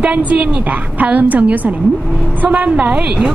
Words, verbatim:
딴지입니다. 다음 정류소는 소만마을 육